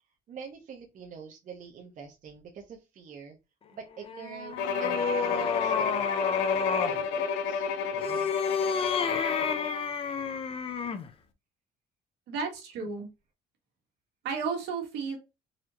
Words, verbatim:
Many Filipinos delay investing because of fear, but ignorance and confusion hold them back. That's true. I also feel